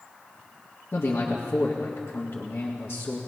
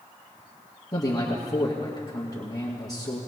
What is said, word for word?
Nothing like affording like to come to a man thus sort